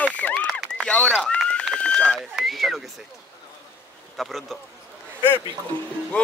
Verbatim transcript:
Y ahora, escuchá, eh, escuchá lo que es esto. ¿Está pronto? ¡Épico!